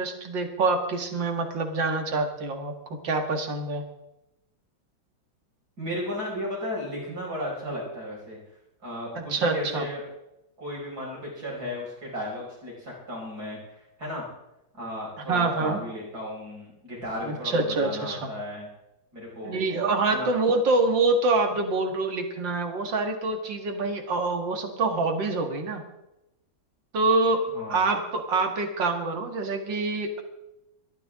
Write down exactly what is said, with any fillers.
Interest देखो आप किस में मतलब जाना चाहते हो, आपको क्या पसंद है। मेरे को ना ये पता है, लिखना बड़ा अच्छा लगता है वैसे। अ, कुछ अच्छा भी अच्छा। ऐसे, कोई भी मान लो पिक्चर है, उसके डायलॉग्स लिख सकता हूँ मैं, है ना। अ, थोड़ा हाँ हाँ। गा भी लेता हूँ, गिटार भी थोड़ा अच्छा बहुत अच्छा अच्छा बजाना अच्छा। आता है मेरे को। ये हाँ, तो वो तो वो तो आप जो बोल रहे हो लिखना है वो सारी तो चीजें भाई, अ, वो सब तो हॉबीज हो गई ना। तो हाँ। आप आप एक काम करो, जैसे कि